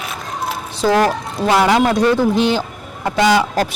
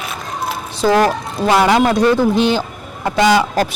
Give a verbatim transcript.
so वाणामध्ये तुम्ही आता option